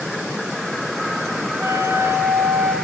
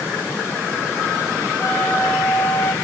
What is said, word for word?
(no speech)